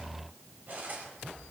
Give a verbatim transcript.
(no speech)